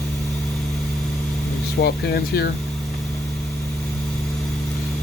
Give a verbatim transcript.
swap hands here.